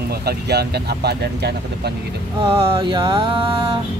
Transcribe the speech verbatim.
Bakal dijalankan apa dan rencana ke depan gitu? Uh, ya